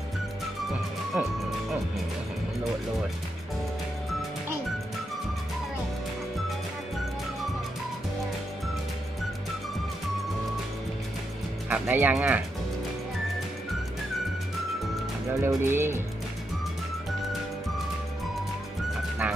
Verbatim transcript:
โหลดโหลดขับได้ยังอ่ะขับเร็วๆดี